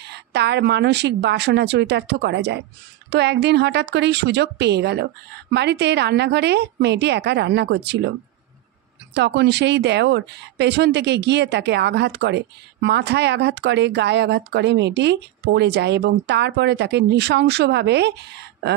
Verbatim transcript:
তার মানসিক বাসনা চরিতার্থ করা যায়। তো একদিন হঠাৎ করেই সুযোগ পেয়ে গেল। বাড়িতে রান্নাঘরে মেয়েটি একা রান্না করছিল। তখন সেই দেওর পেছন থেকে গিয়ে তাকে আঘাত করে, মাথায় আঘাত করে, গায়ে আঘাত করে, মেয়েটি পড়ে যায় এবং তারপরে তাকে নৃশংসভাবে